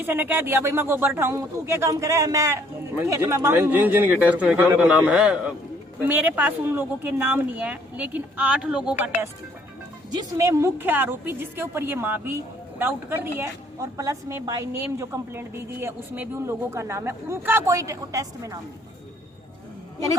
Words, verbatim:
किसी ने कह दिया भाई मैं गोबर उठाऊं, तू क्या काम करे? मैं खेत में बाहूं। जिन जिन के टेस्ट में क्या उनका नाम है? मेरे पास उन लोगों के नाम नहीं है, लेकिन आठ लोगों का टेस्ट हुआ, जिसमें मुख्य आरोपी जिसके ऊपर ये माँ भी डाउट कर रही है और प्लस में बाय नेम जो कंप्लेंट दी गई है उसमें भी उन लोगों का नाम है, उनका कोई टेस्ट में नाम नहीं।